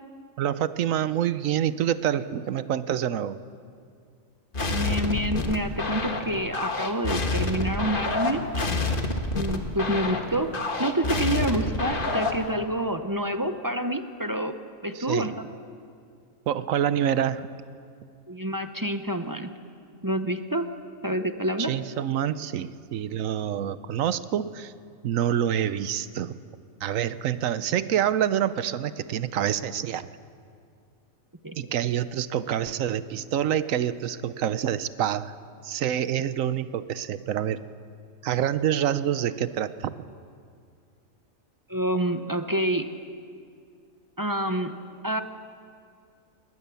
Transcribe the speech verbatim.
Hola Fátima, muy bien. ¿Y tú qué tal? ¿Qué me cuentas de nuevo? Bien, bien, mira, te cuento que acabo de terminar un anime y pues me gustó. No sé si te llega a gustar, ya que es algo nuevo para mí, pero estuvo Sí. bastante. ¿Cu- ¿Cuál anime era? Se llama Chainsaw Man. ¿Lo has visto? ¿Sabes de cuál hablo? Chainsaw Man, sí, sí, lo conozco, no lo he visto. A ver, cuéntame. Sé que habla de una persona que tiene cabeza de sierra y que hay otros con cabeza de pistola y que hay otros con cabeza de espada. Sé, es lo único que sé, pero a ver, a grandes rasgos, ¿de qué trata? Um, ok. Um, ah,